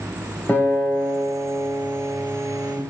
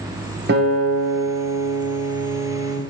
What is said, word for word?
(no speech)